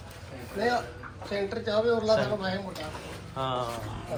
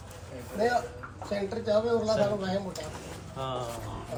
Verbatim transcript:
ਨਹੀਂ ਸੈਂਟਰ ਚਾਹਵੇ ਉਰਲਾ ਤੱਕ ਮੈਂ ਮੋਟਾ ਹਾਂ